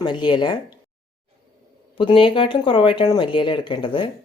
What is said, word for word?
മല്ലിയില. പുതിനയെക്കാട്ടും കുറവായിട്ടാണ് മല്ലിയില എടുക്കേണ്ടത്.